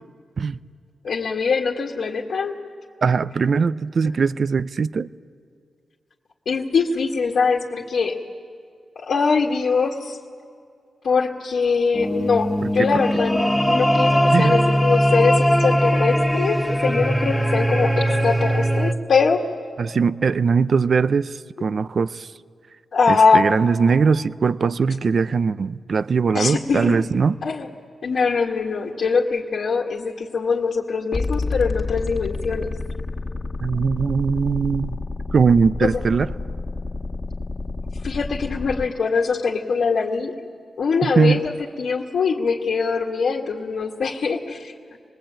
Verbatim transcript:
¿En la vida en otros planetas? Ajá, primero, ¿tú, tú sí crees que eso existe? Es difícil, ¿sabes? Porque, ay Dios, porque no, ¿Por yo qué? la Porque, verdad no pienso que sean así como seres extraterrestres, o sea, yo no creo que sean como extraterrestres, pero, así, e- enanitos verdes con ojos este, ajá, grandes negros y cuerpo azul que viajan en platillo volador, tal vez, ¿no? no, no, no, no, yo lo que creo es de que somos nosotros mismos, pero en otras dimensiones. Mm, Como en O sea, Interestelar. fíjate que no me recuerdo esa película, la vi una vez hace tiempo y me quedé dormida, entonces no sé.